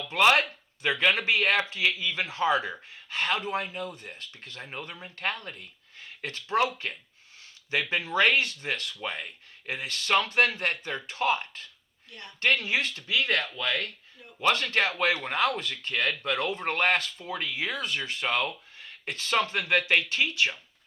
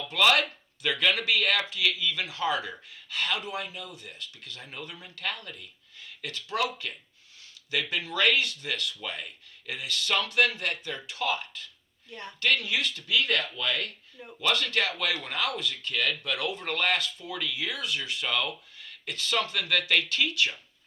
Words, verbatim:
blood, they're going to be after you even harder. How do I know this? Because I know their mentality. It's broken. They've been raised this way. It is something that they're taught. Yeah. Didn't used to be that way. Nope. Wasn't that way when I was a kid, but over the last forty years or so, it's something that they teach them.